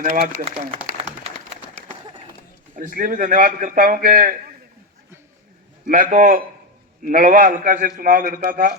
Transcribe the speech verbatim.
धन्यवाद करता हूँ। और इसलिए भी धन्यवाद करता हूँ कि मैं तो नड़वा हल्का से चुनाव लड़ता था,